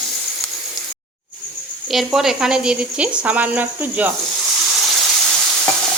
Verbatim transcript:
এরপর এখানে দিয়ে দিচ্ছি সামান্য একটু জল।